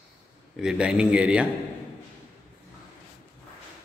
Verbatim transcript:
ఇది dining area.